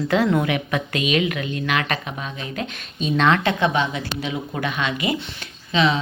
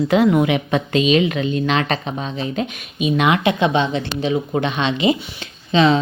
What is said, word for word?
ನಂತರ ನೂರ ಎಪ್ಪತ್ತ ಏಳರಲ್ಲಿ ನಾಟಕ ಭಾಗ ಇದೆ. ಈ ನಾಟಕ ಭಾಗದಿಂದಲೂ ಕೂಡ ಹಾಗೆ